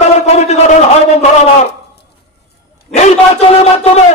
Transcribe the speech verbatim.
তবে কমিটি গঠন হয় বন্ধুরা আমার নির্বাচনের মাধ্যমে।